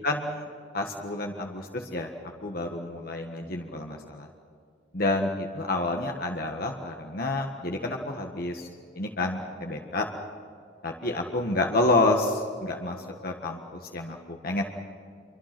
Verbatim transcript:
Kan pas bulan Agustus ya, aku baru mulai nge-gym kalau nggak salah. Dan itu awalnya adalah karena jadi kan aku habis ini kan UTBK, tapi aku nggak lolos, nggak masuk ke kampus yang aku pengen.